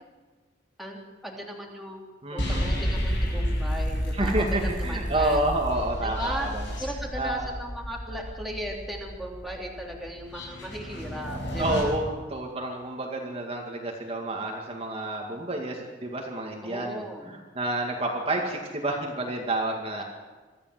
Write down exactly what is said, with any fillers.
An andiyan naman yung Mm. prota-bote naman ni Bombay, 'di ba? Okey lang naman yan, Oo, oo, 'di tama ba? ka dun. Pero kadalasan Ah. ng mga kla kliyente ng Bombay ay talaga yung mga mahihirap, 'di ba? Oo, totoo parang kumbaga dun na lang talaga sila umaasa sa mga Bombayas, 'di ba, sa mga Indiano Oo. na nagpapa five six, 'di ba? Yun pala yung tawag na